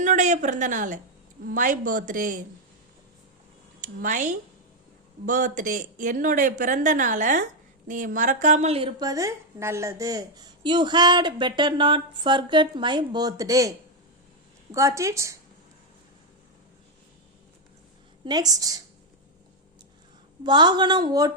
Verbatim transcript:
என்னுடைய பிறந்த நாள், மை பர்த்டே. மை பர்த்டே, என்னுடைய பிறந்த நாளை நீ மறக்காமல் இருப்பது நல்லது. You had better not forget my birthday. Got it? Next, வாகனம் ஓட்ட